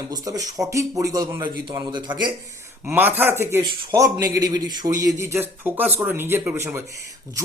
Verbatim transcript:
বুঝতে হবে সঠিক পরিকল্পনা যদি তোমার মধ্যে থাকে, মাথা থেকে সব নেগেটিভিটি সরিয়ে দিয়ে জাস্ট ফোকাস করো নিজের প্রিপারেশন।